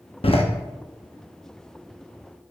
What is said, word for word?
(no speech)